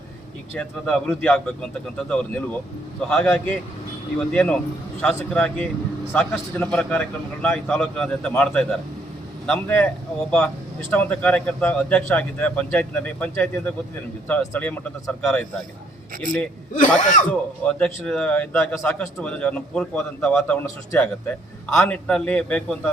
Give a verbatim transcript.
ಈ ಕ್ಷೇತ್ರದ ಅಭಿವೃದ್ಧಿ ಆಗಬೇಕು ಅಂತಕ್ಕಂಥದ್ದು ಅವ್ರ ನಿಲುವು. ಸೊ ಹಾಗಾಗಿ ಇವತ್ತೇನು ಶಾಸಕರಾಗಿ ಸಾಕಷ್ಟು ಜನಪರ ಕಾರ್ಯಕ್ರಮಗಳನ್ನ ಈ ತಾಲೂಕಿನಾದ್ಯಂತ ಮಾಡ್ತಾ ಇದ್ದಾರೆ. ನಮ್ಮದೇ ಒಬ್ಬ ನಿಷ್ಠಾವಂತ ಕಾರ್ಯಕರ್ತ ಅಧ್ಯಕ್ಷ ಆಗಿದ್ದರೆ ಪಂಚಾಯತ್ನಲ್ಲಿ, ಪಂಚಾಯತಿ ಅಂತ ಗೊತ್ತಿದೆ ನಿಮಗೆ, ಸ್ಥಳೀಯ ಮಟ್ಟದ ಸರ್ಕಾರ ಇದ್ದಾಗ ಇಲ್ಲಿ ಸಾಕಷ್ಟು ಅಧ್ಯಕ್ಷರು ಇದ್ದಾಗ ಸಾಕಷ್ಟು ಪೂರಕವಾದಂಥ ವಾತಾವರಣ ಸೃಷ್ಟಿಯಾಗುತ್ತೆ. ಆ ನಿಟ್ಟಿನಲ್ಲಿ ಬೇಕು ಅಂತ